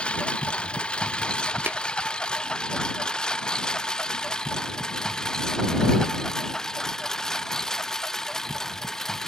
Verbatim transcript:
(no speech)